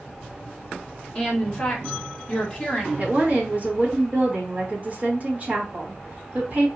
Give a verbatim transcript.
And, in fact, your appearance... At one end was a wooden building like a dissenting chapel, but paper